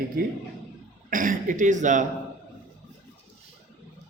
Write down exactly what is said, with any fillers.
it is a